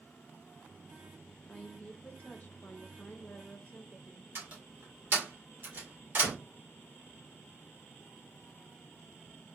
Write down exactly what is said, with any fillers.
I deeply touched by your kind letter of sympathy.